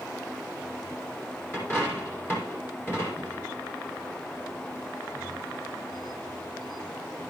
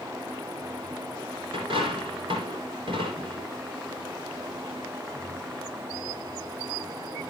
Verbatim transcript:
(no speech)